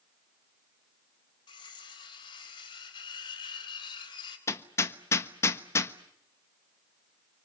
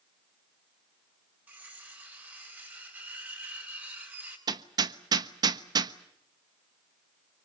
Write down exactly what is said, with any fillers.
(no speech)